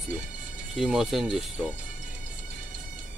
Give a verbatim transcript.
すいませんでした。